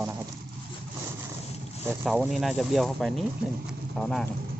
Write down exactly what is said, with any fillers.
นะครับแต่เสานี่น่าจะเบี้ยวเข้าไปนิดนึงเสาหน้า